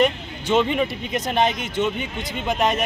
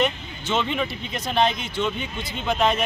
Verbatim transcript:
जो भी नोटिफिकेशन आएगी, जो भी कुछ भी बताया जाएगा